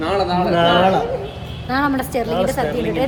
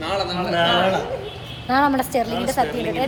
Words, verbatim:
നാളെ നാളെ നാളെ നമ്മുടെ സ്റ്റെർലിങ്ങിന്റെ സദ്യ ഉണ്ട്.